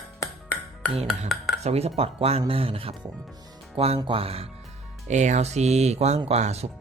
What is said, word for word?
นี่นะครับสวิตช์สปอร์ตกว้างมากนะครับผมกว้างกว่า เอ แอล ซี กว้างกว่า